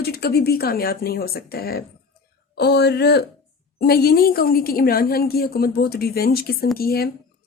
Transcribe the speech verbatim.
Project कभी भी कामयाब नहीं हो सकता है। और मैं ये नहीं कहूँगी कि इमरान खान की हुकूमत बहुत रिवेंज किस्म की है,